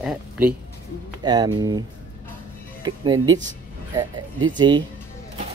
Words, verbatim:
Uh, please. Um, this uh, this is